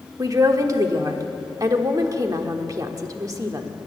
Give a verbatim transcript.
We drove into the yard, and a woman came out on the piazza to receive him.